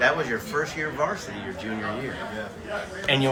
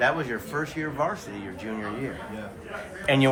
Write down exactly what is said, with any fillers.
That was your first year varsity, your junior year. Yeah. And you